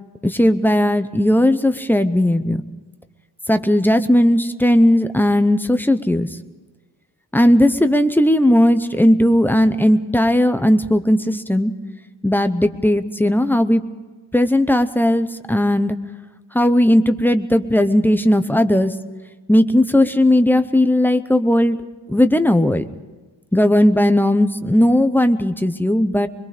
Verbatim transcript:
shaped by our years of shared behavior, subtle judgments, trends, and social cues. And this eventually merged into an entire unspoken system that dictates, you know, how we present ourselves and how we interpret the presentation of others, making social media feel like a world within a world, governed by norms no one teaches you, but